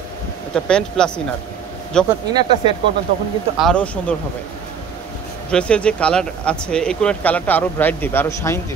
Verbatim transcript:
এটা pant plus inner. যখন ইনারটা set করবেন তখন কিন্তু আরও সুন্দর হবে। ড্রেসের যে কালার আছে একুরেট কালারটা আরও ব্রাইট দিবে, আরও শাইন দিবে।